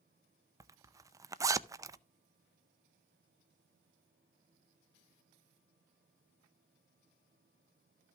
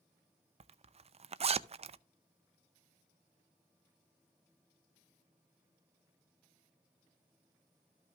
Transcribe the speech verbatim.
(no speech)